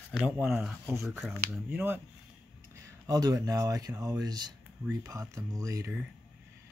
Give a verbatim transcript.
I don't want to overcrowd them. You know what? I'll do it now. I can always repot them later.